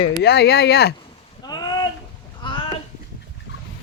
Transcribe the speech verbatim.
या या या